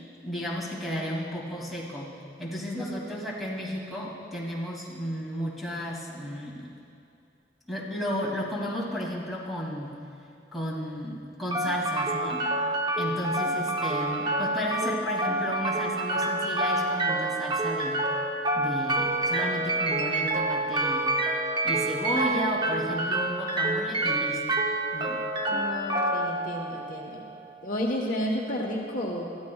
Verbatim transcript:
digamos que quedaría un poco seco. Entonces nosotros acá en México tenemos mm, muchas... Mm, lo, lo comemos, por ejemplo, con, con, con salsas, ¿no? Entonces, este, pues para hacer, por ejemplo, una salsa muy sencilla es como una salsa de, de solamente como moler tomate y, y cebolla, o por ejemplo un guacamole y listo, ¿no? Ah, ok, entiendo, entiendo. Oye, suena súper rico.